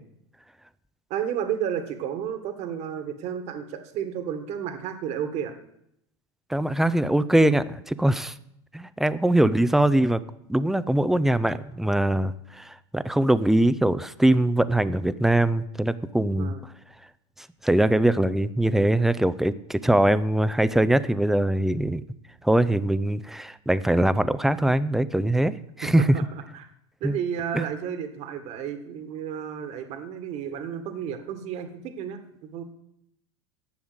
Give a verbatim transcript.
À, nhưng mà bây giờ là chỉ có có thằng uh, Viettel tặng chặn Steam thôi, còn các mạng khác thì lại ok à? Các bạn khác thì lại ok anh ạ, chứ còn em cũng không hiểu lý do gì mà đúng là có mỗi một nhà mạng mà lại không đồng ý kiểu Steam vận hành ở Việt Nam, thế là cuối cùng À, xảy ra cái việc là cái, như thế. Thế là kiểu cái cái trò em hay chơi nhất thì bây giờ thì thôi thì mình đành phải làm hoạt động khác thôi anh, đấy kiểu như thế. thế thì uh, lại chơi điện thoại vậy, uh, lại bắn cái gì, bắn pắp gi à? pắp gi anh thích nữa nhá, đúng không?